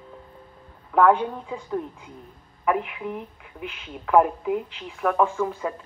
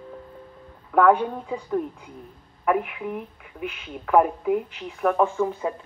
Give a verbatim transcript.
Vážení cestující, rychlík vyšší kvality číslo osm set